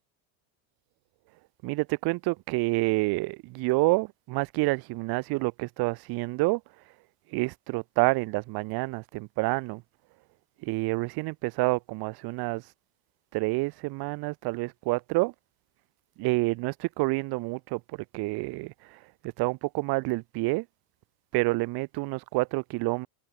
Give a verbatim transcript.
Mira, te cuento que yo, más que ir al gimnasio, lo que estoy haciendo es trotar en las mañanas temprano. Eh, recién he empezado como hace unas tres semanas, tal vez cuatro. Eh, no estoy corriendo mucho porque estaba un poco mal del pie, pero le meto unos cuatro kilómetros.